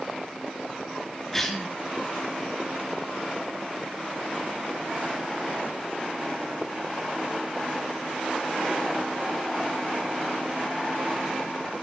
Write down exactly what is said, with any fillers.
(no speech)